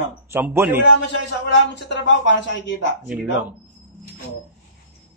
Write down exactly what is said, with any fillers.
Isang buwan eh. Wala mo siya, wala mo sa trabaho, paano siya kikita? Sige lang. Oh.